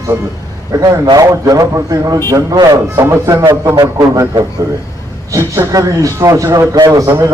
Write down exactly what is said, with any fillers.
ಯಾಕಂದ್ರೆ ನಾವು ಜನಪ್ರತಿನಿಧಿಗಳು ಜನರ ಸಮಸ್ಯೆಯನ್ನು ಅರ್ಥ ಮಾಡ್ಕೊಳ್ಬೇಕಾಗ್ತದೆ. ಶಿಕ್ಷಕರಿಗೆ ಇಷ್ಟು ವರ್ಷಗಳ ಕಾಲ ಸಂವಿಧಾನ